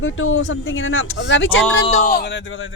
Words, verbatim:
ಬಿಟ್ಟು ಸಮಥಿಂಗ್ ಏನೋ ರವಿಚಂದ್ರನ್